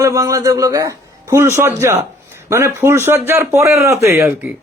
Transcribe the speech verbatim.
বাংলা যেগুলোকে ফুলসজ্জা, মানে ফুলসজ্জার পরের রাতে আর কি।